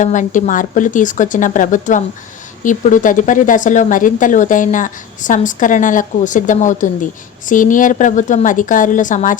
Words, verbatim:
వంటి మార్పులు తీసుకొచ్చిన ప్రభుత్వం ఇప్పుడు తదుపరి దశలో మరింత లోతైన సంస్కరణలకు సిద్ధమవుతుంది. సీనియర్ ప్రభుత్వం అధికారుల సమాచారం